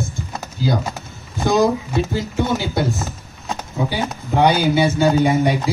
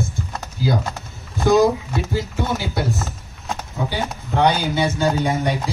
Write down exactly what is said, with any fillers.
here. So between two nipples, okay, draw an imaginary line like this.